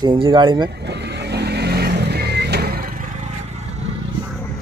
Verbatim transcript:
CNG गाड़ी में।